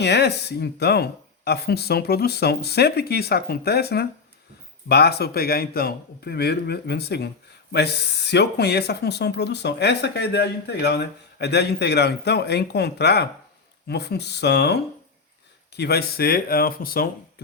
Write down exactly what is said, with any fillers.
conhece, então, a função produção. Sempre que isso acontece, né? Basta eu pegar, então, o primeiro vendo o segundo. Mas se eu conheço a função produção. Essa que é a ideia de integral, né? A ideia de integral, então, é encontrar uma função que vai ser uma função